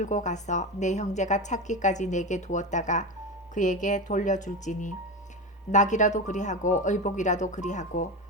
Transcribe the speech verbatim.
끌고 가서 내 형제가 찾기까지 내게 두었다가 그에게 돌려줄지니 낙이라도 그리하고 의복이라도 그리하고